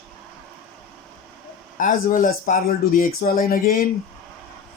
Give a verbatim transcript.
as well as parallel to the xy line again.